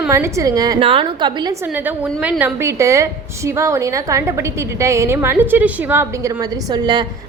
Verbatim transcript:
மன்னிச்சிருங்க, நானும் கபிலன் சொன்னதை உண்மைன்னு நம்பிட்டு சிவா உன்னை நான் கண்டபடி திட்டுட்டேன், என்னை மன்னிச்சிரு சிவா அப்படிங்கிற மாதிரி சொல்ல